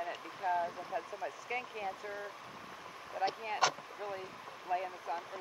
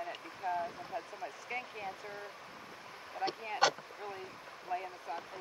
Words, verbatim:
in it because I've had so much skin cancer that I can't really lay in the sun for